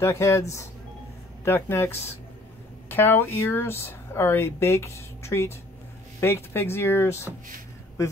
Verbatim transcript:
duck heads, duck necks. Cow ears are a baked treat. Baked pig's ears.